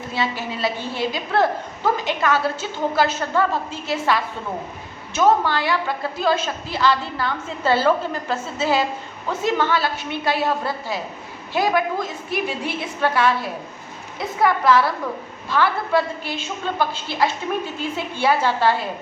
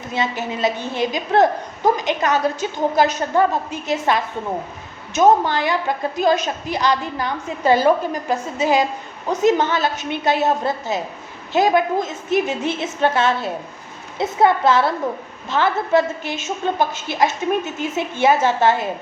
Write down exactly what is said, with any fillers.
स्त्रियां कहने लगी, हे विप्र, तुम एकाग्रचित होकर श्रद्धा भक्ति के साथ सुनो। जो माया, प्रकृति और शक्ति आदि नाम से त्रैलोक्य में प्रसिद्ध है, उसी महालक्ष्मी का यह व्रत है। हे बटु, इसकी विधि इस प्रकार है। इसका प्रारंभ भाद्रपद के शुक्ल पक्ष की अष्टमी तिथि से किया जाता है।